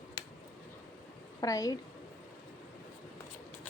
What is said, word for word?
pride,